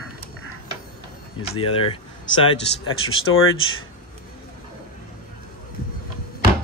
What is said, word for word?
Here's the other side, just extra storage.